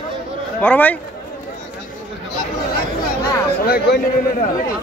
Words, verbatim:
বড় ভাই